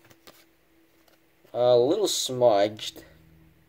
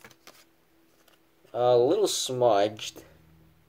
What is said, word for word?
A little smudged.